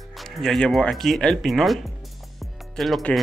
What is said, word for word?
Ya llevo aquí el pinol, que es lo que